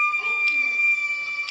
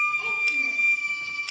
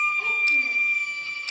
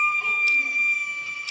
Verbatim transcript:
(no speech)